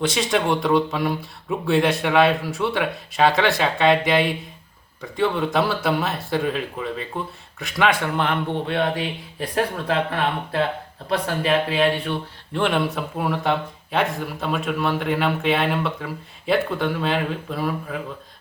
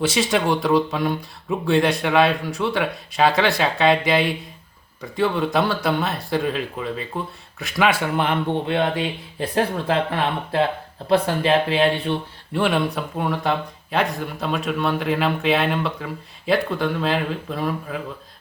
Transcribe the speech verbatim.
ವಶಿಷ್ಠಗೋತ್ರೋತ್ಪನ್ನಂ ಋಗ್ವೇದ ಶೂದ್ರ ಶಾಕಲ ಶಾಖಾಧ್ಯಾಯಿ ಪ್ರತಿಯೊಬ್ಬರು ತಮ್ಮ ತಮ್ಮ ಹೆಸರು ಹೇಳಿಕೊಳ್ಳಬೇಕು. ಕೃಷ್ಣ ಶರ್ಮ ಅಂಬು ಉಪಯಾದೆ ಎಸ್ ಎಸ್ ಮೃತಾತ್ಮ ನಾಮುಕ್ತ ತಪಸ್ಸಂಧ್ಯಾ ಕ್ರಿಯಾದಿಷು ನ್ಯೂನಂ ಸಂಪೂರ್ಣತಾಂ ಯಾತಿ ತಮಚುನ್ಮಂತ್ರೇಣಾಂ ಕ್ರಿಯಾಯನಂ ಭಕ್ತಂ ಯತ್ಕೃತಂ